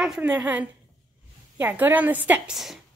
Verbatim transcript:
Down from there, hun. Yeah, go down the steps.